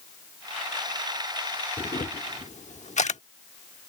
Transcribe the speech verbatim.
(no speech)